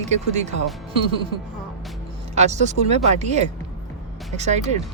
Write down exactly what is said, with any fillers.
के खुद ही खाओ। हाँ। आज तो स्कूल में पार्टी है, एक्साइटेड?